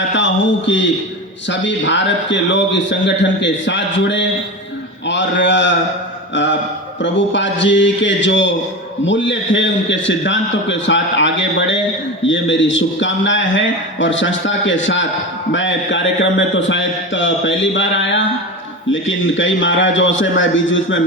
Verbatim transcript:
चाहता हूं कि सभी भारत के लोग इस संगठन के साथ जुड़े और प्रभुपाद जी के जो मूल्य थे उनके सिद्धांतों के साथ आगे बढ़े, ये मेरी शुभकामनाएं हैं। और संस्था के साथ मैं कार्यक्रम में तो शायद पहली बार आया, लेकिन कई महाराजों से मैं बीच बीच में